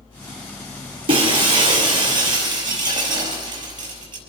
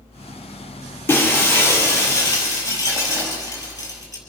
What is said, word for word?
(no speech)